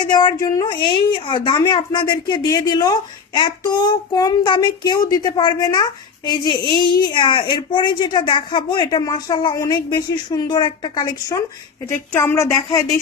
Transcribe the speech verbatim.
দেওয়ার জন্য এই দামে আপনাদেরকে দিয়ে দিল। এত কম দামে কেউ দিতে পারবে না। এই যে এই এরপরে যেটা দেখাবো এটা মাশাআল্লাহ অনেক বেশি সুন্দর একটা কালেকশন। এটা একটু আমরা দেখায় দিই।